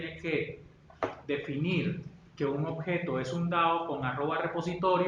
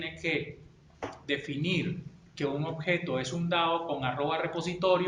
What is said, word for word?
tiene que definir que un objeto es un D A O con arroba repositorio